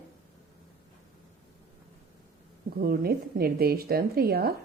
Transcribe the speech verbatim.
घूर्णित निर्देश तंत्र या